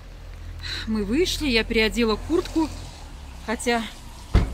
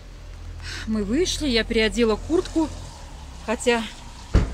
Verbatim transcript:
Мы вышли, я переодела куртку, хотя